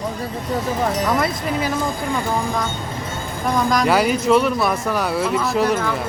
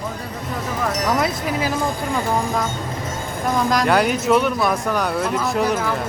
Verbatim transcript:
Organizatörde var. Evet. Ama hiç benim yanıma oturmadı ondan. Tamam ben. Yani hiç olur mu Hasan abi? Öyle ama bir şey olur mu ya?